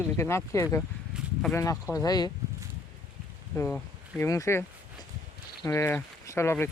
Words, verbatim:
કે નાખીએ તો આપણે નાખવા જઈએ તો એવું છે. હવે ચાલો આપણે